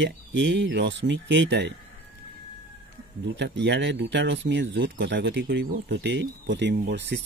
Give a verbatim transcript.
এই ৰশ্মি কেইটাই দুটা ইয়াৰে দুটা ৰশ্মিয়ে য'ত কটাকটি কৰিব ততেই প্ৰতিবিম্বৰ সৃষ্টি